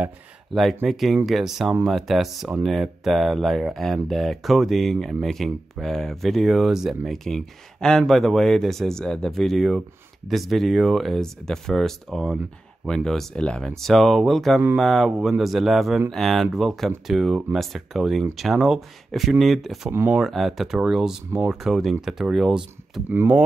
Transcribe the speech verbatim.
like making uh, some uh, tests on it, uh, like and uh, coding and making uh, videos and making. And by the way, this is uh, the video. This video is the first on Windows eleven. So welcome uh, Windows eleven, and welcome to Master Coding channel. If you need for more uh, tutorials, more coding tutorials, more